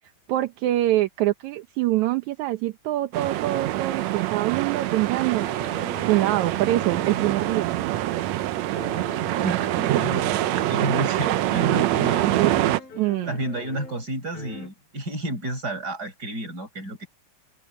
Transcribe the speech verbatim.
porque creo que si uno empieza a decir todo, todo, todo, todo lo que estaba viendo, pensando, funado, preso, el primer día. Entonces, mm, Estás viendo ahí unas cositas y, y empiezas a, a describir, ¿no? ¿Qué es lo que